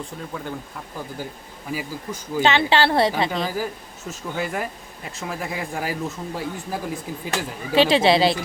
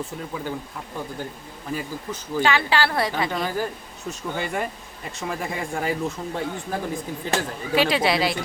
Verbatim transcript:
গোসলের পরে দেখুন হাত পা তাদের মানে একদম খুশক হয়ে যায়, টান টান হয়ে থাকে, টান টান হয়ে যায়, শুষ্ক হয়ে যায়। এক সময় দেখা গেছে যারা এই লোশন বা ইউজ না করলে স্কিন ফেটে যায়, ফেটে যায়।